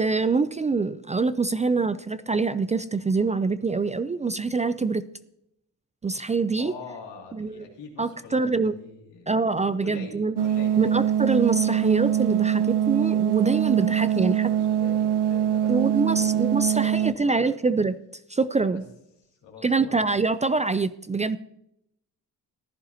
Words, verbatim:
آآ ممكن أقول لك مسرحية أنا اتفرّجت عليها قبل كده في التلفزيون وعجبتني أوي، أوي، مسرحية العيال كبرت. المسرحية دي آه، من دي أكيد أكتر مسرحية ال دي آه، آه، والّا بجد إيه، من والّا من إيه؟ أكتر المسرحيات اللي ضحّكتني ودايمًا بتضحّكني يعني حت والمس ومسرحية العيال كبرت، شكرًا، بس، خلاص كده أنت كده يُعتبر عيّيت بجد.